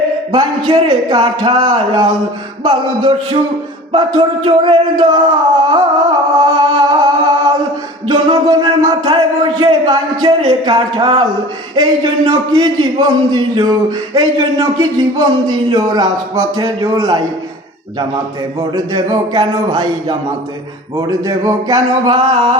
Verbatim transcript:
বাঞ্ছেরে কাঠাল বালুদস্যু পাথর চোরের দল, জনগণের মাথায় বসে বাঞ্ছেরে কাঠাল। এই জন্য কি জীবন দিল, এই জন্য কি জীবন দিল রাজপথে জোলাই। জামাতে ভোট দেব কেন ভাই, জামাতে ভোট দেব কেন ভাই।